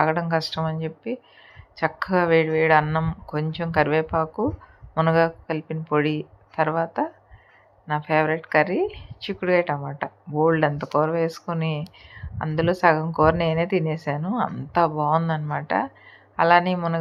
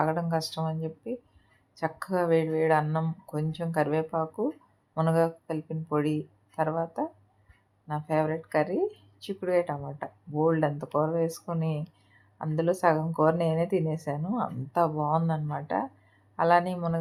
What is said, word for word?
తాగడం కష్టం అని చెప్పి చక్కగా వేడి వేడి అన్నం, కొంచెం కరివేపాకు, మునగాకు కలిపిన పొడి, తర్వాత నా ఫేవరెట్ కర్రీ చిక్కుడుకాయ టమాటా. బోల్డ్ అంత కూర వేసుకొని అందులో సగం కూర నేనే తినేసాను. అంత బాగుందన్నమాట. అలానే మునగ